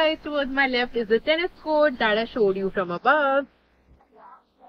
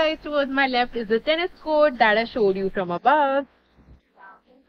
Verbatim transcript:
Towards my left is the tennis court that I showed you from above.